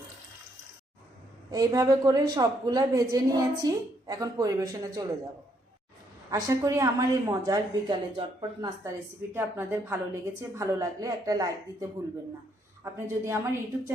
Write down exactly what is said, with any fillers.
এইভাবে করে সবগুলা ভেজে নিয়েছি, এখন পরিবেশনে চলে যাব। আশা করি আমার এই মজার বিকালে ঝটপট নাস্তা রেসিপিটা আপনাদের ভালো লেগেছে। ভালো লাগলে একটা লাইক দিতে ভুলবেন না। আপনি যদি আমার ইউটিউব